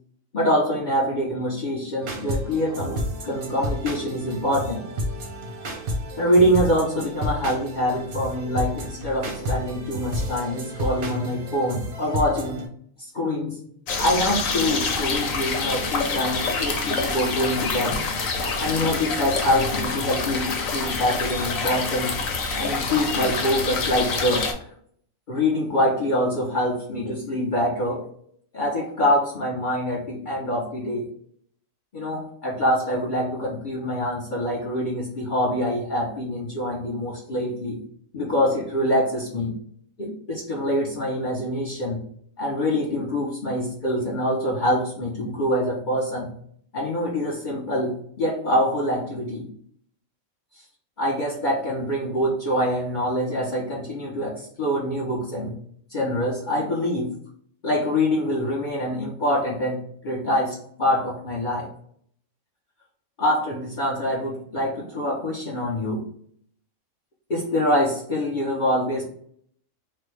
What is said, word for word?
but also in everyday conversations where clear com- com- communication is important. And reading has also become a healthy habit for me, like instead of spending too much time scrolling on my phone or watching screens, I now choose to read during my free time, especially before going to bed. And you know, this has helped me to achieve feel better and important and improve my focus like uh, reading quietly also helps me to sleep better as it calms my mind at the end of the day. You know, at last I would like to conclude my answer like reading is the hobby I have been enjoying the most lately because it relaxes me, it stimulates my imagination, and really it improves my skills and also helps me to grow as a person. And you know, it is a simple yet powerful activity, I guess, that can bring both joy and knowledge as I continue to explore new books and genres. I believe like reading will remain an important and prioritized part of my life. After this answer, I would like to throw a question on you. Is there a skill you have always